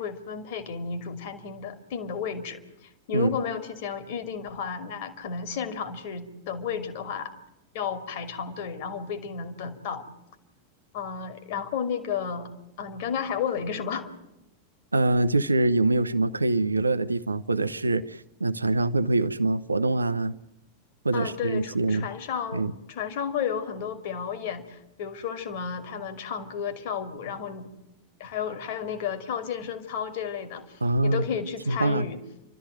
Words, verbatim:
会分配给你主餐厅的定的位置。你如果没有提前预定的话，嗯、那可能现场去等位置的话要排长队，然后不一定能等到。呃，然后那个呃，你刚刚还问了一个什么？呃，就是有没有什么可以娱乐的地方，或者是嗯、呃船上会不会有什么活动啊，或者啊，对，是一些船船上嗯船上会有很多表演，比如说什么他们唱歌跳舞，然后你还有还有那个跳健身操这类的，你都可以啊去参与。